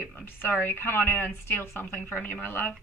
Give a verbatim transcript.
I'm sorry. Come on in and steal something from you, my love.